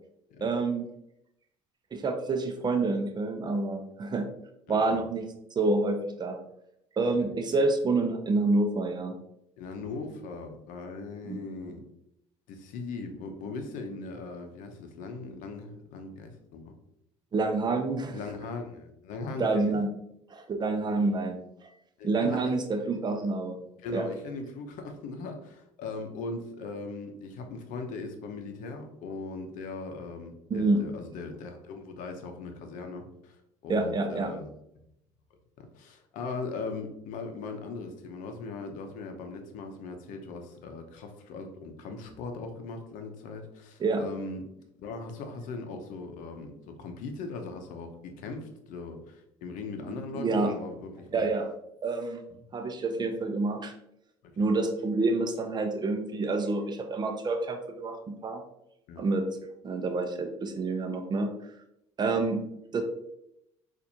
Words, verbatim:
Ähm, ich habe tatsächlich Freunde in Köln, aber war noch nicht so häufig da. Ähm, ich selbst wohne in, in Hannover, ja. In Hannover. Äh, die City. Wo, wo bist du in, äh, wie heißt das? Lang, Lang, Lang, wie heißt das nochmal? Langhagen, Langhagen. Langhagen da, kenne ich. nein. Langhagen, nein. Ja, Langhagen ist der Flughafen, aber genau, ja. ich kenne den Flughafen da. Ähm, und ähm, ich habe einen Freund, der ist beim Militär und der, ähm, der, der, Hm. also der, der hat irgendwo da ist ja auch eine Kaserne Ja, und ja, ja. ähm, ja. Aber ähm, mal, mal ein anderes Thema. Du hast mir, du hast mir ja beim letzten Mal hast du mir erzählt, du hast äh, Kraftsport und Kampfsport auch gemacht, lange Zeit. Ja. Ähm, ja, hast du, hast du denn auch so, ähm, so competed, also hast du auch gekämpft, so im Ring mit anderen Leuten oder Ja, war wirklich ja, nur. ja. Ähm, habe ich auf jeden Fall gemacht. Okay. Nur das Problem ist dann halt irgendwie, also ich habe Amateurkämpfe gemacht, ein paar. Mhm. Mit, äh, da war ich halt ein bisschen jünger noch, ne? Ähm, das